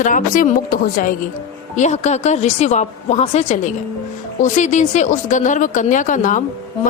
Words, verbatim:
श्राप से मुक्त हो जाएगी। यह कहकर ऋषि वहां से चले गए। उसी दिन से उस गंधर्व कन्या का नाम